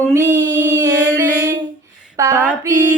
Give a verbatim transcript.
তুমি এলে পাপী